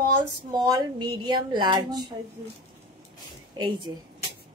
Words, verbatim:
small small medium large এই যে